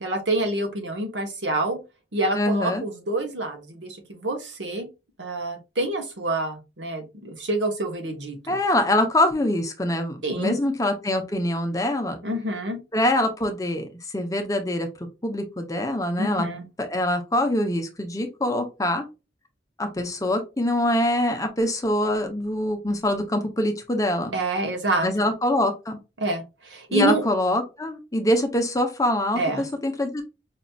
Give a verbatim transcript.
Ela tem ali a opinião imparcial e ela coloca Aham. os dois lados e deixa que você, hã, tenha a sua, né, chega ao seu É, veredito. ela ela corre o risco, né, Sim. mesmo que ela tenha a opinião dela, Uhum. pra ela poder ser verdadeira para o público dela, né, ela Uhum. ela corre o risco de colocar a pessoa que não é a pessoa do como se fala, do campo político dela. É, Mas exato. ela coloca. É. E E ela não coloca e deixa a pessoa falar o que a É. pessoa tem pra di